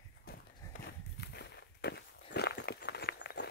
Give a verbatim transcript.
(no speech)